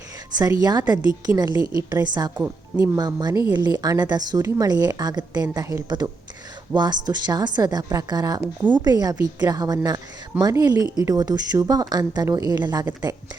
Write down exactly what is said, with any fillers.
ಸರಿಯಾದ ದಿಕ್ಕಿನಲ್ಲಿ ಇಟ್ಟರೆ ಸಾಕು, ನಿಮ್ಮ ಮನೆಯಲ್ಲಿ ಹಣದ ಸುರಿಮಳೆಯೇ ಆಗುತ್ತೆ ಅಂತ ಹೇಳ್ಬೋದು. ವಾಸ್ತುಶಾಸ್ತ್ರದ ಪ್ರಕಾರ ಗೂಬೆಯ ವಿಗ್ರಹವನ್ನು ಮನೆಯಲ್ಲಿ ಇಡುವುದು ಶುಭ ಅಂತಲೂ ಹೇಳಲಾಗುತ್ತೆ.